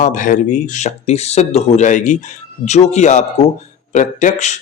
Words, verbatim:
महाभैरवी शक्ति सिद्ध हो जाएगी, जो कि आपको प्रत्यक्ष